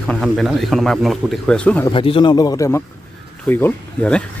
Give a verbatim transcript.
এখন হান বেনাৰ এইখন মই আপোনালোকক দেখুৱাই আছোঁ আৰু ভাইটিজনে অলপ আগতে আমাক থৈ গ'ল ইয়াৰে